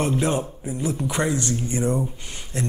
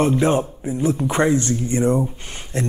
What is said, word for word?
up and looking crazy, you know, and